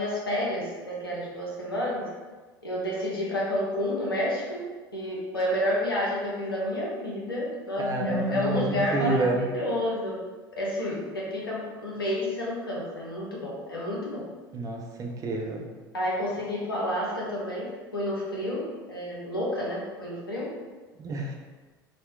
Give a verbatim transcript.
Minhas férias, né, que era de duas semanas, eu decidi ir pra Cancún, no México, e foi a melhor viagem que eu fiz na minha vida. Nossa, é um é um Caramba, que lugar figura. maravilhoso. É assim, você fica um mês e você não cansa, é muito bom, é muito bom. Nossa, incrível. Aí consegui ir para o Alasca também, fui no frio, eh, louca, né, fui no frio.